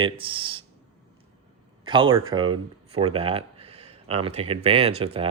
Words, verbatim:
its color code for that um, and take advantage of that.